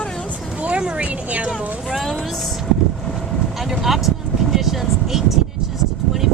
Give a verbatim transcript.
Four marine animals. Grows under optimum conditions, eighteen inches to twenty